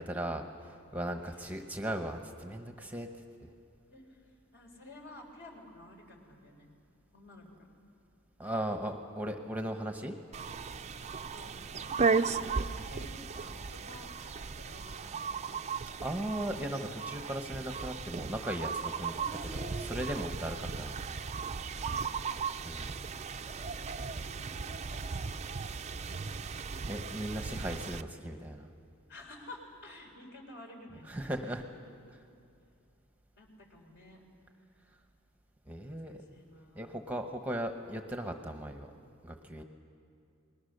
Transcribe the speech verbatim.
ったら、うわなんかち違うわっつってめんどくせえって言って。それはプラモが悪かったんだよね、女の子が。ああ、俺俺の話？ Birds。ああ、いやなんか途中からそれなくなっても仲いいやつの子に行ったけど、それでもだるかった。え、みんな支配するの好きみたいな。言い方悪くない。だったかもね。えー、え、他他ややってなかった前は学級委員。